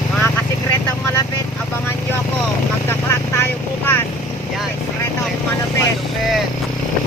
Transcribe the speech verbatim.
Mga kasikretong malapit, abangan nyo ako. Magka-clock tayo bukas. Yan, sikretong malapit.